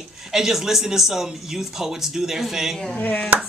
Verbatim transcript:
and just listen to some youth poets do their thing. Yeah. Yeah.